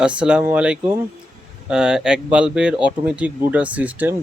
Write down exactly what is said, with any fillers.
আসসালামু আলাইকুম। এক বাল্বের অটোমেটিক ব্রুডার সিস্টেম